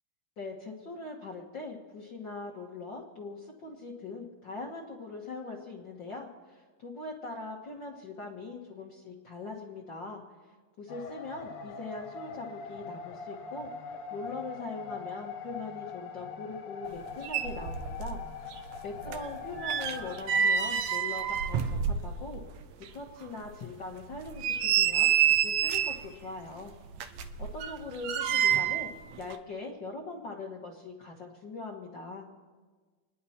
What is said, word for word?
네, 젯소를 바를 때 붓이나 롤러, 또 스폰지 등 다양한 도구를 사용할 수 있는데요. 도구에 따라 표면 질감이 조금씩 달라집니다. 붓을 쓰면 미세한 솔 자국이 남을 수 있고, 롤러를 사용하면 표면이 좀 더 고르고 매끈하게 나옵니다. 매끄러운 표면을 원하시면 롤러가 더 적합하고, 붓터치나 질감을 살리고 싶으시면 붓을 쓰는 것도 좋아요. 어떤 도구를 쓰시든 간에 얇게 여러 번 바르는 것이 가장 중요합니다.